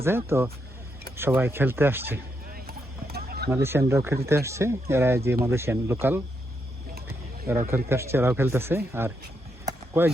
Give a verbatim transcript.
তো সবাই খেলতে আসছে, মালয়েশিয়ানরাও খেলতে আসছে, এরা যে মালয়েশিয়ান লোকাল এরাও খেলতে আসছে, এরাও খেলতেছে। আর